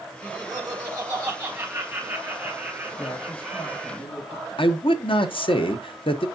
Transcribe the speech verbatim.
I would not say that the